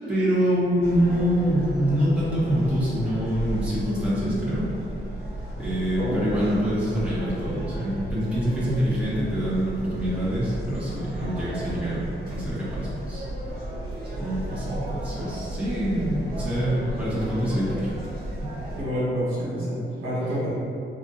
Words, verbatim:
Pero no, no tanto como tú, sino circunstancias, creo. Eh, pero igual no puedes desarrollar todo. O sea, piensa que es inteligente, te dan oportunidades, pero si llegas a llegar a ser capaz, pues supongo que sí. Entonces, sí, o sea, para tu mundo sí. Igual, para todo.